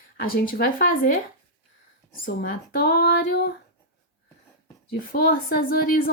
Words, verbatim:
A gente vai fazer somatório de forças horizontais.